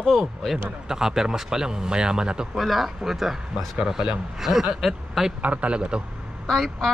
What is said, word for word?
Ako, ayan o, naka-permas pa lang, mayaman na to. Wala, puta. Maskara pa lang. At type R talaga to. Type R.